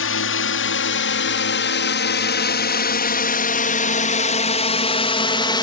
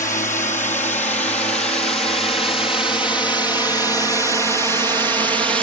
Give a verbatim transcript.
(no speech)